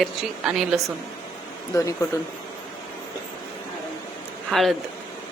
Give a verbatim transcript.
मिरची आणि लसूण दोन्ही कुटून, हळद